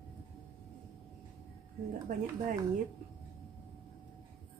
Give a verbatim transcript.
Enggak banyak-banyak.